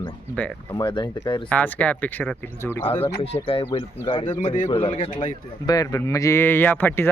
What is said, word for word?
नाही बर मैदानी तर काय रिस्क आज काय अपेक्षा राहतील जोडी आज अपेक्षा काय बैल गाडी मध्ये बर बर म्हणजे या फाटीचा